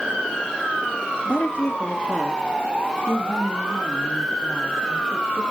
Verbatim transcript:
Better vehicle is best. Your home is